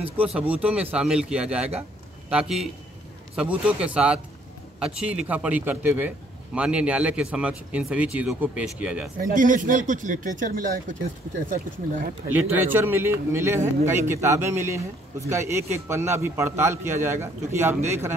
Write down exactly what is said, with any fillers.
इसको सबूतों में शामिल किया जाएगा ताकि सबूतों के साथ अच्छी लिखा पढ़ी करते हुए माननीय न्यायालय के समक्ष इन सभी चीज़ों को पेश किया जा सके। एंटी नेशनल कुछ लिटरेचर मिला है, कुछ कुछ ऐसा कुछ मिला है? लिटरेचर मिली मिले हैं, कई किताबें मिली हैं, उसका एक एक पन्ना भी पड़ताल किया जाएगा। क्योंकि आप देख रहे हैं